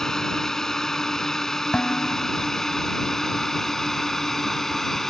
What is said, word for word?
(no speech)